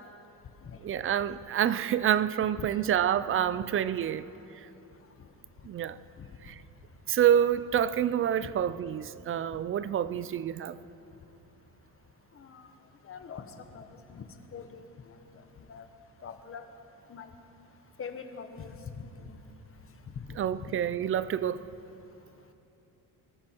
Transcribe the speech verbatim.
Yeah, I'm I'm I'm from Punjab. I'm twenty-eight. Yeah. So talking about hobbies, uh, what hobbies do you have? Uh, there are lots of hobbies like sporting and the popular. My favorite hobby is cooking. Okay, you love to cook.